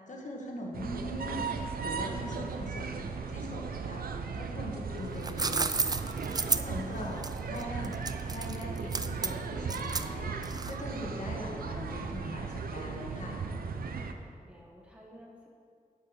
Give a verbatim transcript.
ก็คือขนมที่หรือว่าที่ชอบของสดที่ชอบคนจะกินเป็นแล้วก็แป้งแป้งแป้งปิดก็จะอยู่ได้ประมาณหนึ่งสัปดาห์ค่ะแล้วถ้าเรื่อง